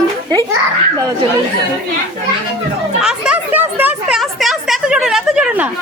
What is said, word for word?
এই দাদা চলে এসেছে। আস্তে আস্তে আস্তে আস্তে আস্তে আস্তে এত জোরে এত জোরে না।